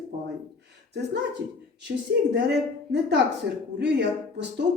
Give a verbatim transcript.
спають. Це значить, що сік дерев не так циркулює по стовбуру